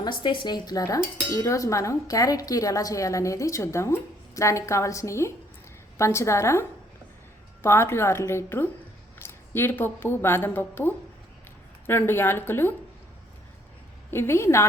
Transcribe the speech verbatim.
నమస్తే స్నేహితులారా, ఈరోజు మనం క్యారెట్ కీర్ ఎలా చేయాలనేది చూద్దాము. దానికి కావాల్సినవి పంచదార, పాలు ఆరు లీటరు, జీడిపప్పు, బాదం పప్పు, రెండు యాలకులు, ఇవి